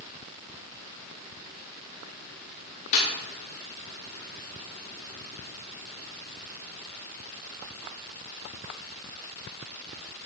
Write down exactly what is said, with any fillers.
(no speech)